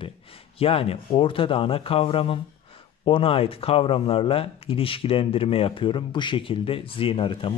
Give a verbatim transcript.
Yani ortada ana kavramım, ona ait kavramlarla ilişkilendirme yapıyorum. Bu şekilde zihin haritamı